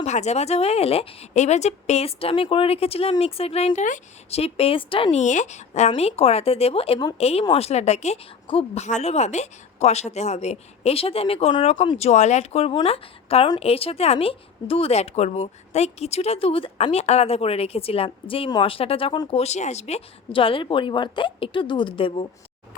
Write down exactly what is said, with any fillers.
ভাজা ভাজা হয়ে গেলে এইবার যে পেস্টটা আমি করে রেখেছিলাম মিক্সার গ্রাইন্ডারে সেই পেস্টটা নিয়ে আমি কড়াতে দেব এবং এই মশলাটাকে খুব ভালোভাবে কষাতে হবে। এর সাথে আমি কোনো রকম জল অ্যাড করব না, কারণ এর সাথে আমি দুধ অ্যাড করব, তাই কিছুটা দুধ আমি আলাদা করে রেখেছিলাম। যেই মশলাটা যখন কষে আসবে জলের পরিবর্তে একটু দুধ দেব।